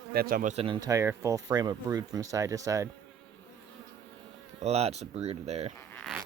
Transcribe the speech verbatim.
That's almost an entire full frame of brood from side to side. Lots of brood there.